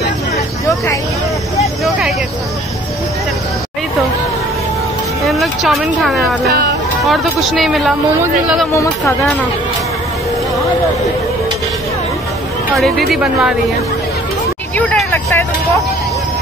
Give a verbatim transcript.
जो खाएंगे जो खाएंगे वही तो। हम लोग चाउमीन खाने वाले हैं और तो कुछ नहीं मिला। मोमोज मिला तो मोमोज खाता है ना। और ये दीदी बनवा रही है। क्यों डर लगता है तुमको?